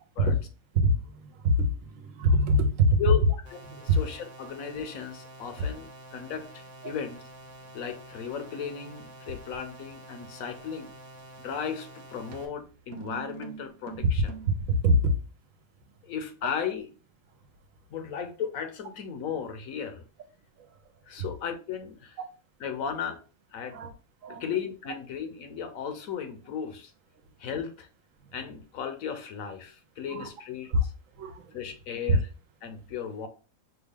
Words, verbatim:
But still, social organizations often conduct events like river cleaning, tree planting, and cycling drives to promote environmental protection. If I would like to add something more here, so I can, I wanna add clean and green India also improves health and quality of life. Clean streets, fresh air, and pure water